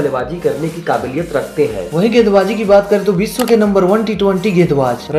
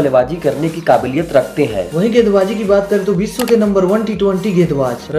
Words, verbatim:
बल्लेबाजी करने की काबिलियत रखते हैं। वहीं गेंदबाजी की बात करें तो विश्व के नंबर वन टी ट्वेंटी गेंदबाज